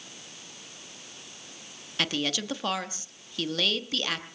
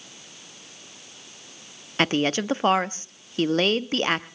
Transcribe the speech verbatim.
At the edge of the forest he laid the axe